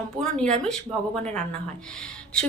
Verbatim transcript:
সম্পূর্ণ নিরামিষ ভগবানের রান্না হয়। শ্রী